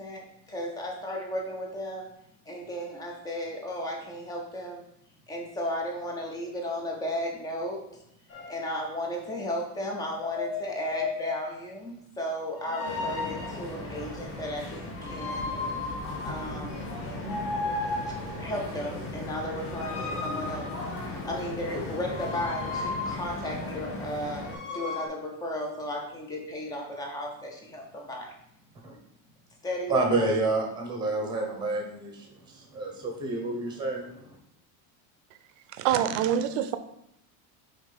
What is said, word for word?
because I started working with them, and then I said, oh, I can't help them, and so I didn't want to leave it on a bad note, and I wanted to help them. I wanted to add value, so I referred to an agent that I think can um, help them, and now they're referring to someone else. I mean, they're direct buying. She contacted me to uh, do another referral so I can get paid off of the house that she helped them buy. Steady. My bad, y'all. I look like I was having lagging issues. Uh, Sophia, what were you saying? Oh, I wanted to.